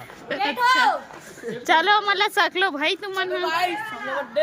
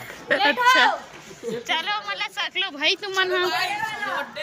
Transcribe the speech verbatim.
अच्छा चलो मला सकलो भाई तुम